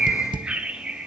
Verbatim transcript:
(no speech)